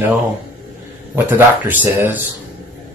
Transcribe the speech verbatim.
know what the doctor says.